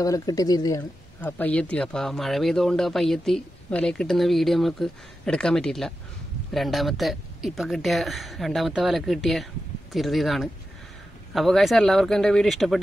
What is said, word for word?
വില കിട്ടി തീരുകയാണ്. ആ പയ്യെത്തി. അപ്പോൾ ആ മഴ പെയ്തുകൊണ്ട് ആ പയ്യെത്തി വില കിട്ടുന്ന വീഡിയോ നമുക്ക് എടുക്കാൻ പറ്റിയിട്ടില്ല. രണ്ടാമത്തെ ഇപ്പം കിട്ടിയ രണ്ടാമത്തെ വില കിട്ടിയ തിരുതിതാണ്. അപ്പോൾ ഗൈസ് എല്ലാവർക്കും എൻ്റെ വീഡിയോ ഇഷ്ടപ്പെട്ടു